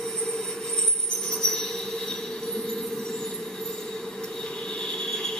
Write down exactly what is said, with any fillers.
(no speech)